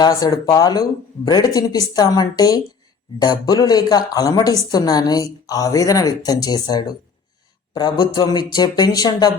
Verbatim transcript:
గ్లాసుడు పాలు బ్రెడ్ తినిపిస్తామంటే డబ్బులు లేక అలమటిస్తున్నానని ఆవేదన వ్యక్తం చేశాడు. ప్రభుత్వం ఇచ్చే పెన్షన్ డబ్బు